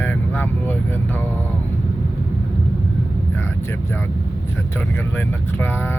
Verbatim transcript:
แรงร่ำรวยเงินทองอย่าเจ็บอย่าจนกันเลยนะครับ